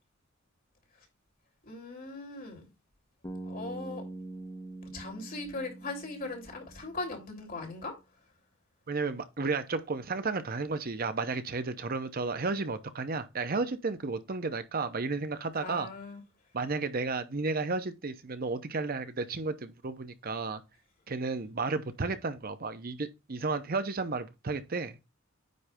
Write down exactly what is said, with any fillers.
음, 어, 잠수 이별이 환승 이별은 상, 상관이 없는 거 아닌가? 왜냐면 마- 우리가 조금 상상을 더 하는 거지. 야, 만약에 쟤들 저러면 저 헤어지면 어떡하냐? 야, 헤어질 때는 그 어떤 게 나을까? 막 이런 생각하다가 아, 만약에 내가 니네가 헤어질 때 있으면 너 어떻게 할래? 하고 내 친구한테 물어보니까 걔는 말을 못 하겠다는 거야. 막 이, 이성한테 헤어지자는 말을 못 하겠대.